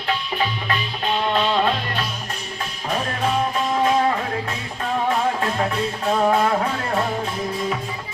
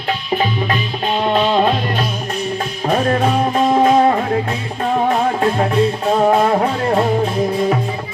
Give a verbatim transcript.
Hare Rama, Hare Krishna, Krishna Krishna, Hare Hare.